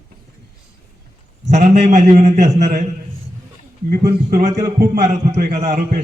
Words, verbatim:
सरांनाही माझी विनंती असणार आहे, मी पण सुरुवातीला खूप मारत होतो एखादा आरोपी